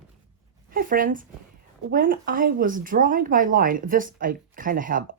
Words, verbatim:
Hi friends, when I was drawing my line, this, I kind of have